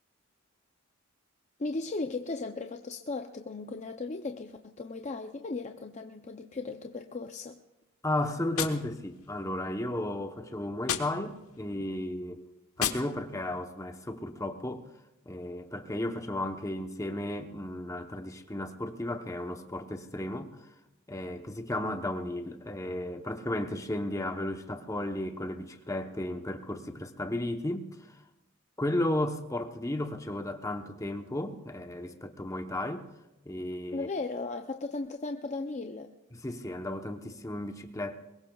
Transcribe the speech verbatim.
Mi dicevi che tu hai sempre fatto sport comunque nella tua vita e che hai fatto Muay Thai. Ti va di raccontarmi un po' di più del tuo percorso? Assolutamente sì. Allora, io facevo Muay Thai e facevo perché ho smesso purtroppo, eh, perché io facevo anche insieme un'altra disciplina sportiva che è uno sport estremo, eh, che si chiama downhill. Eh, praticamente scendi a velocità folli con le biciclette in percorsi prestabiliti. Quello sport lì lo facevo da tanto tempo, eh, rispetto a Muay Thai. E Davvero? Hai fatto tanto tempo da Nil? sì, sì, andavo tantissimo in bicicletta.